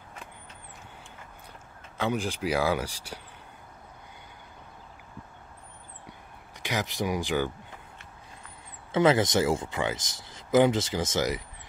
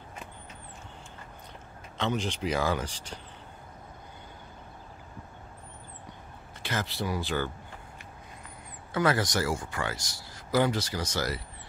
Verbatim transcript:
I'm gonna just be honest. The capstones are, I'm not gonna say overpriced, but I'm just gonna say